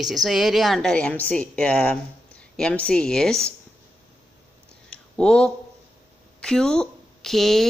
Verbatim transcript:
So area under M C, uh, M C is O Q K